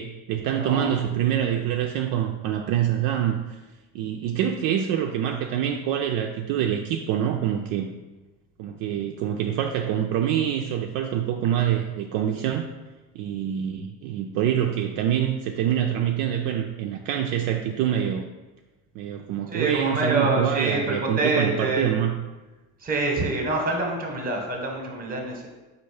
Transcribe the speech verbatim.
le están tomando su primera declaración con, con la prensa dando. Y, y creo que eso es lo que marca también cuál es la actitud del equipo, ¿no? Como que, como que, como que le falta compromiso, le falta un poco más de, de convicción, y, y por ahí lo que también se termina transmitiendo después en, en la cancha, esa actitud medio, medio como que, sí, como medio, sí, prepotente. Sí, sí, no, falta mucha humildad, falta mucha humildad en ese